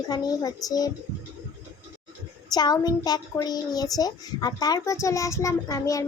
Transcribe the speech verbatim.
এখানেই হচ্ছে chowmein pack করিয়ে নিয়েছে। আর তারপর চলে আসলাম আমি আর